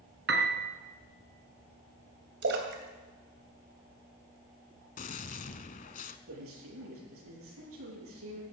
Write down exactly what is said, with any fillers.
For history, it is an essential